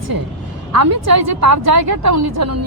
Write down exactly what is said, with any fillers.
আমি চাই যে তার জায়গাটা উনি যেন